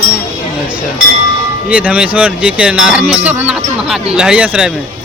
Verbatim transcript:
अच्छा, ये धमेश्वर जी के नाथ धमेश्वर नाथ महादेव लहरियासराय में।